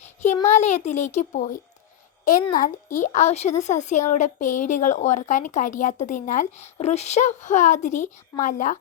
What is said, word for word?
ഹിമാലയത്തിലേക്ക് പോയി. എന്നാൽ ഈ ഔഷധ സസ്യങ്ങളുടെ പേരുകൾ ഓർക്കാൻ കഴിയാത്തതിനാൽ വൃഷഭാദ്രി മല